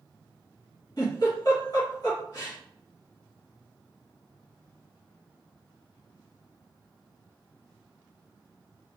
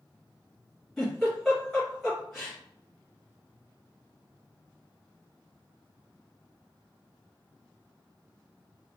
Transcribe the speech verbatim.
(no speech)